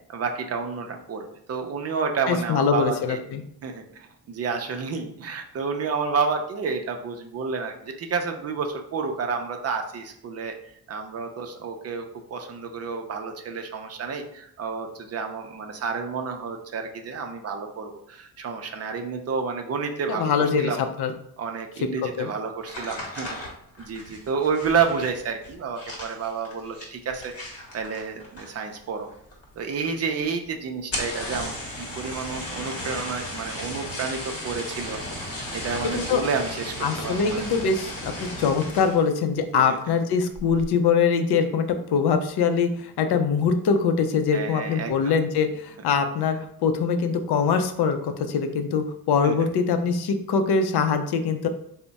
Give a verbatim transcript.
বাকিটা অন্যরা করবে। তো উনিও এটা বেশ মানে আমার ভালো বলেছেন বাবাকে আপনি। জি আসলেই। তো উনি আমার বাবাকে এটা বুঝ বললেন আরকি যে, "ঠিক আছে দুই বছর পড়ুক আর আমরা তো আছি স্কুলে। আমরাও তো স ওকে খুব পছন্দ করি। ও ভালো ছেলে সমস্যা নেই। আ হচ্ছে যে আমার মানে স্যারের মনে হচ্ছে আরকি যে আমি ভালো করব। সমস্যা নাই। আর এমনিতেও মানে গণিতে এটা ভালো ভালো জিনিস করছিলাম। আপনার অনেক ইংরেজিতে শিক্ষকের। ভালো করছিলাম।" জি, জি। তো ওইগুলা বুঝাইছে আরকি বাবাকে। পরে বাবা বলল যে, "ঠিক আছে তাইলে সায়েন্স পড়ো।" তো এই যে, এই যে জিনিসটা এটা যে আমাকে কি পরিমাণ অনু অনুপ্রেরণায় মানে অনুপ্রাণিত করেছিল, এটা এটা মানে তো বলে আমি শেষ করতে পারব আসলেই না। কিন্তু বেশ আপনি চমৎকার বলেছেন যে, আপনার যে স্কুল জীবনের এই যে এরকম একটা প্রভাবশালী একটা মুহূর্ত ঘটেছে, হ্যাঁ, যেরকম হ্যাঁ, আপনি একদম। বললেন যে, আ আপনার প্রথম এ কিন্তু কমার্স পড়ার কথা ছিল। কিন্তু পরবর্তীতে আপনি শিক্ষকের সাহায্যে কিন্তু